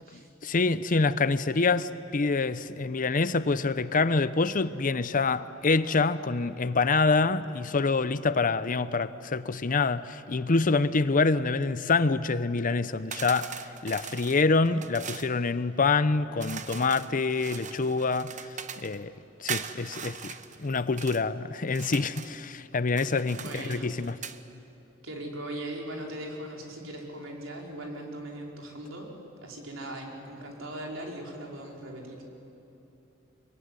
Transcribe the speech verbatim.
Sí, sí, en las carnicerías pides eh, milanesa, puede ser de carne o de pollo, viene ya hecha, con empanada y solo lista para, digamos, para ser cocinada. Incluso también tienes lugares donde venden sándwiches de milanesa, donde ya la frieron, la pusieron en un pan con tomate, lechuga. eh, sí, es, es una cultura en sí. La milanesa es, es Bueno, riquísima. qué rico. Oye, y bueno, te dejo, no sé si quieres comer ya, igual me ando medio antojando. Así que nada, en- encantado de hablar y ojalá podamos repetir.